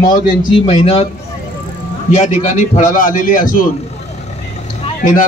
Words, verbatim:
महोदयांची मेहनत या ठिकाणी फळाला आलेली असून